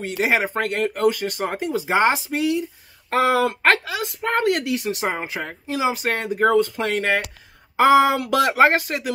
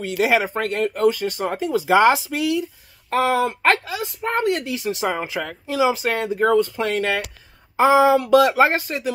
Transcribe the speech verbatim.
They had a Frank Ocean song. I think it was Godspeed. Um, I, it's probably a decent soundtrack. You know what I'm saying? The girl was playing that. Um, but like I said, the